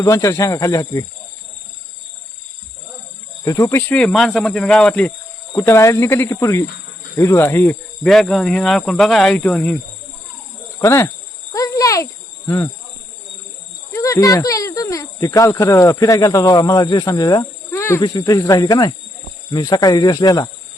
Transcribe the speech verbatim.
दोन चार शेंगा खाल्ली होती तर तू पिशवी माणसं म्हणते गावातली कुठं बाहेर निघाली की पूर्वी ही तुला ही बॅग ही अडकून बघा आयटो ही कोण आहे हम्म ती काल खरं फिरायला गेलता मला ड्रेस आणलेला ती पिशवी तशीच राहिली का नाही मी सकाळी ड्रेस लिहिला